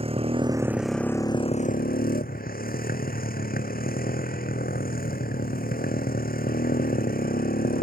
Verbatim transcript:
(no speech)